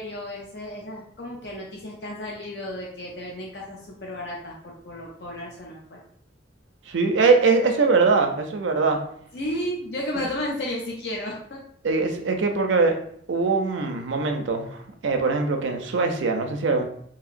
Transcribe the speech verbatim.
Yo, ese, esas como que noticias que han salido de que te venden casas súper baratas por, por poblar zonas, pues. Sí, e- e- eso es verdad, eso es verdad. Sí, yo que me lo tomo en serio si quiero. Es, es que porque hubo un momento, eh, por ejemplo, que en Suecia, no sé si algún-